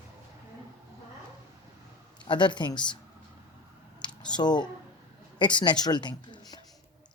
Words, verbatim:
other things. So it's natural thing.